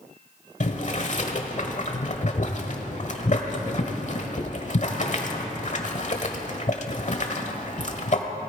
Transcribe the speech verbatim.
(no speech)